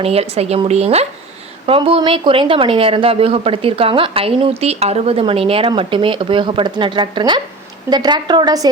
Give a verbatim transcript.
பணிகள் செய்ய முடியுங்க. ரொம்பவுமே குறைந்த மணி நேரம் தான் உபயோகப்படுத்தியிருக்காங்க. ஐநூற்றி அறுபது மணி நேரம் மட்டுமே உபயோகப்படுத்தின டிராக்டருங்க. இந்த டிராக்டரோட